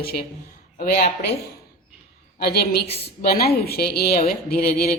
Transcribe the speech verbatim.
છે। હવે આપણે આ જે મિક્સ બનાવ્યું છે એ હવે ધીરે ધીરે